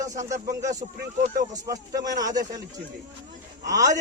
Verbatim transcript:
సందర్భంగా సుప్రీంకోర్టు ఒక స్పష్టమైన ఆదేశాలు ఇచ్చింది.